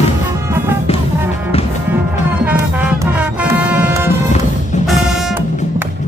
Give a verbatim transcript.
(no speech)